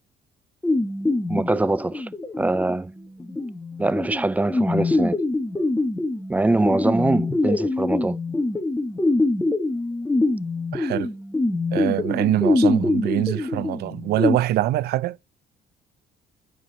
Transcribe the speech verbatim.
هما كذا بطل. آه لا، مفيش حد عمل فيهم حاجة السنة دي، مع إن معظمهم بينزل في رمضان. حلو. آه، مع ان معظمهم بينزل في رمضان ولا واحد عمل حاجة.